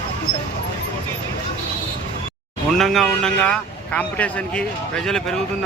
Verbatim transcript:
ఉండంగా ఉండంగా కాంపిటీషన్కి ప్రజలు పెరుగుతున్నారు.